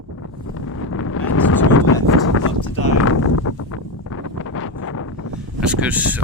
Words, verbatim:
And to your left, up to dial. That's good.